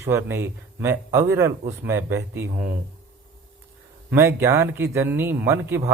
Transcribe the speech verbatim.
ईश्वर ने, मैं अविरल उसमें बहती हूँ। मैं ज्ञान की जननी मन की